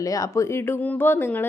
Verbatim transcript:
അപ്പോൾ ഇടുമ്പോൾ നിങ്ങൾ